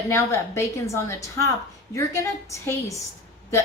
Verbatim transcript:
Now that bacon's on the top, you're gonna taste